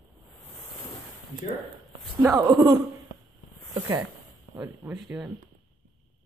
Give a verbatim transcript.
You sure? No. Okay. What, what you doing?